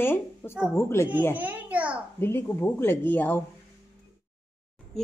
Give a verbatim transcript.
उसको भूख लगी है, बिल्ली को भूख लगी है। आओ